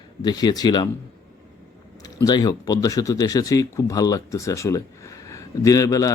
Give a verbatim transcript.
দেখিয়েছিলাম। যাই হোক, পদ্মা সেতুতে এসেছি, খুব ভালো লাগতেছে আসলে। দিনের বেলা